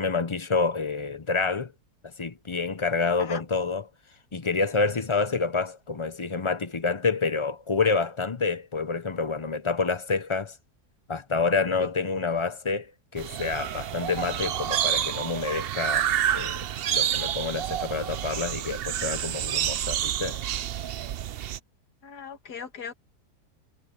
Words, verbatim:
Me maquillo eh, drag, así bien cargado Ajá. con todo. Y quería saber si esa base capaz, como decís, es matificante, pero cubre bastante. Porque, por ejemplo, cuando me tapo las cejas, hasta ahora no Sí. tengo una base que sea bastante mate como para que no me humedezca eh, lo que me pongo en las cejas para taparlas y que después se vean como grumosas, ¿viste? Ah, ok, ok, ok.